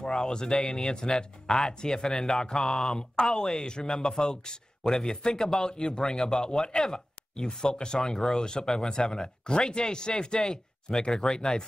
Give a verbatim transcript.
Four hours a day on the internet at T F N N dot com. Always remember, folks, whatever you think about, you bring about. Whatever you focus on grows. Hope everyone's having a great day, safe day. Let's make it a great night.